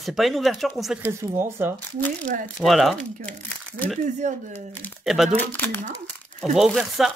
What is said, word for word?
C'est pas une ouverture qu'on fait très souvent, ça. Oui, bah, tout voilà. À fait, donc, euh, le plaisir de... Eh bah, donc, on va ouvrir ça